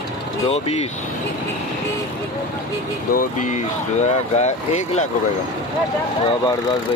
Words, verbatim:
दो बीस दो बीस जो है एक लाख रुपए का जबरदस्त।